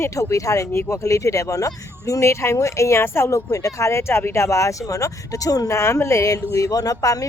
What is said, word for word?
ထုတ်ပေးထားတဲ့မြေကွက်ကလေးဖြစ်တယ်ပေါ့နော်လူနေထိုင်ခွင့်အင်အားဆောက်လုပ်ခွင့်တခါတည်းကြာပြီးတာပါရှင်ပေါ့နော်တချို့နားမလဲတဲ့လူတွေပေါ့နော်ပါမ